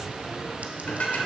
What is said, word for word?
(no speech)